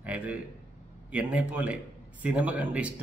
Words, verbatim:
അതായത് എന്നെപ്പോലെ സിനിമ കണ്ട് ഇഷ്ടം